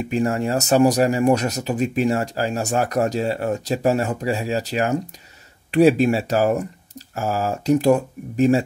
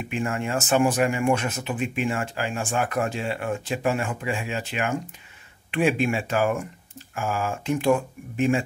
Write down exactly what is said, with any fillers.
vypínania. Samozrejme, môže sa to vypínať aj na základe tepelného prehriatia. Tu je bimetal a týmto bimetal